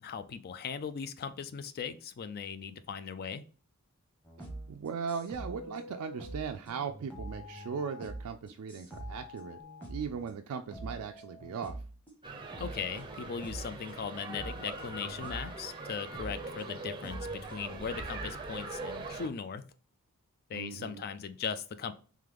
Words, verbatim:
how people handle these compass mistakes when they need to find their way? Well, yeah, I would like to understand how people make sure their compass readings are accurate, even when the compass might actually be off. Okay, people use something called magnetic declination maps to correct for the difference between where the compass points in true north. They Hmm. sometimes adjust the compass